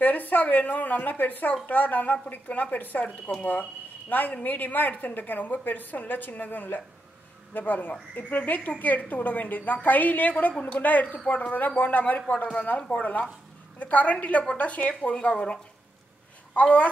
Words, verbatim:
பெருசாக வேணும், நல்லா பெருசாக விட்டா நல்லா பிடிக்கும்னா பெருசாக எடுத்துக்கோங்க. நான் இது மீடியமாக எடுத்துட்டுருக்கேன், ரொம்ப பெருசும் இல்லை சின்னதும் இல்லை. இதை பாருங்க, இப்படி இப்படியே தூக்கி எடுத்து விட வேண்டியது தான். கையிலே கூட குண்டு குண்டாக எடுத்து போடுறதா போண்டா மாதிரி போடுறதா இருந்தாலும் போடலாம். இந்த கரண்டியில் போட்டால் ஷேப் ஒழுங்காக வரும். அவ்வளோவா